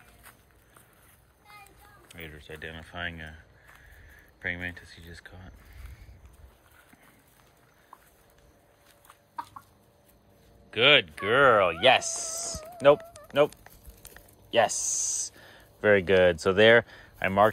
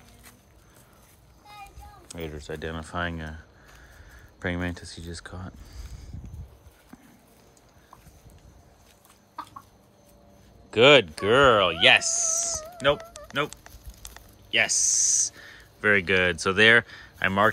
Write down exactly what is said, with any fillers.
Raiders identifying a praying mantis he just caught. Good girl. Yes. Nope. Nope. Yes. Very good. So there, I marked